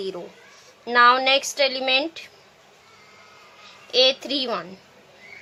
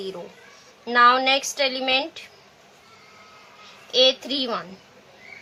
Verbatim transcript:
zero. Now next element A three one.